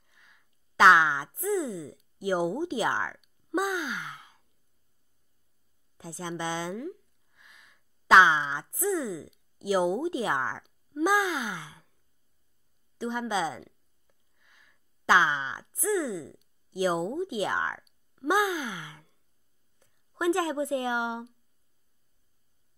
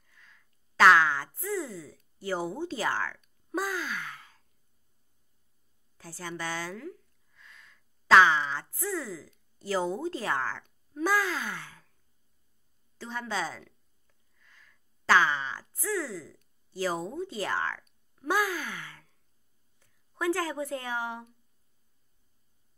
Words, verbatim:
打字有点慢。睇下本，打字有点慢。读汉本，打字有点慢。혼자해보세요.